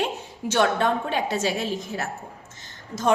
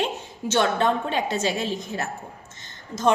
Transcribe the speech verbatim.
জট ডাউন করে একটা জায়গায় লিখে রাখো। ধরো